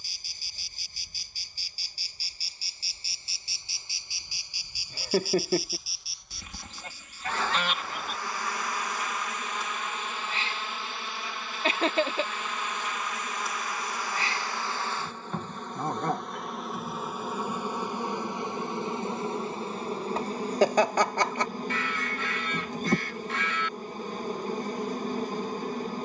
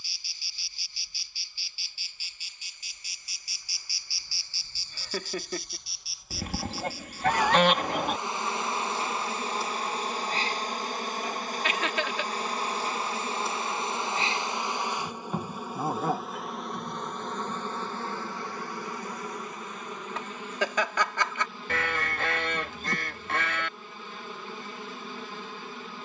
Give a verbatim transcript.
All right.